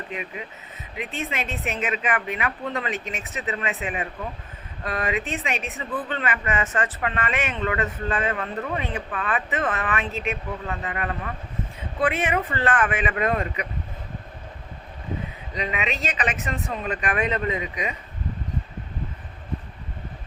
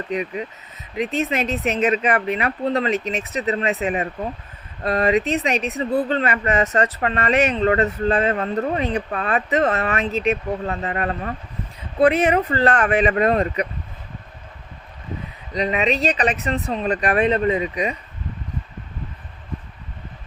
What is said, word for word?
இருக்குது. ரித்தீஸ் நைட்டிஸ் எங்கே இருக்குது அப்படின்னா பூந்தமல்லிக்கு நெக்ஸ்ட்டு திருமலை சேலை இருக்கும். ரித்தீஸ் நைட்டிஸ்னு கூகுள் மேப்பில் சர்ச் பண்ணாலே எங்களோடது ஃபுல்லாகவே வந்துடும். நீங்கள் பார்த்து வாங்கிட்டே போகலாம் தாராளமாக. கொரியரும் ஃபுல்லாக அவைலபிளும் இருக்குது. இல்லை நிறைய கலெக்ஷன்ஸ் உங்களுக்கு அவைலபிள் இருக்குது.